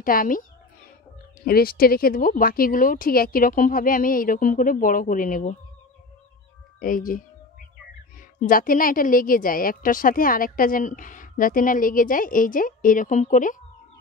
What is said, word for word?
এটা আমি রেস্টে রেখে দেবো। বাকিগুলোও ঠিক একই রকমভাবে আমি এইরকম করে বড় করে নেব, এই যে, যাতে না এটা লেগে যায়, একটার সাথে আর একটা যেন যাতে না লেগে যায়, এই যে এরকম করে